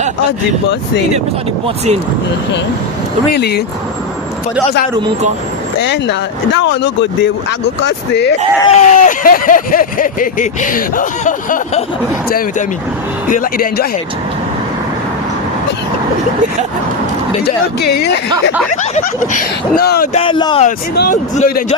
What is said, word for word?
Oh, the button. The press on the button. Mm-hmm. Really? For the other room, uncle? Eh, nah. That one no go there. I go come stay. Tell me, tell me. You like? You enjoy head? You enjoy it's okay, yeah. No, tell us. You don't do. No, you enjoy.